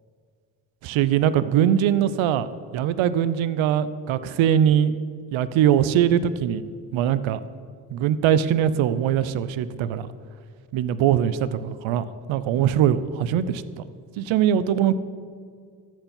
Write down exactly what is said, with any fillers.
不思議、なんか軍人のさ、辞めた軍人が学生に野球を教えるときに、まあなんか軍隊式のやつを思い出して教えてたから、みんな坊主にしたとかかな。なんか面白いわ。初めて知った。ちなみに男の